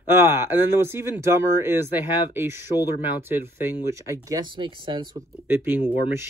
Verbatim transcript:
Ah, and then what's even dumber is they have a shoulder-mounted thing, which I guess makes sense with it being War Machine.